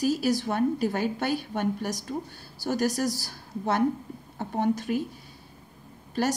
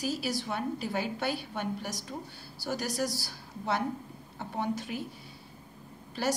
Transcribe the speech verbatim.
C is one, divide by one plus two. So this is one upon three plus